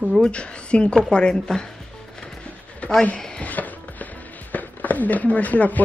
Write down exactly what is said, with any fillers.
Rouge cinco cuarenta. Ay, déjenme ver si la puedo